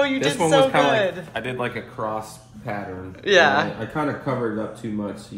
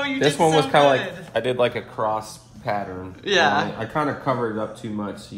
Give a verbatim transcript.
You this did one so was kind of like, I did like a cross pattern. Yeah. I, I kind of covered it up too much.